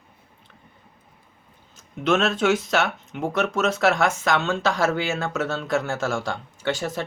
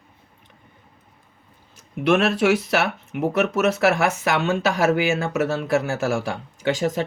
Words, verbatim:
दोन हजार चोवीसचा बुकर पुरस्कार हा सामंता हार्वे यांना प्रदान करण्यात आला होता. कशासाठी?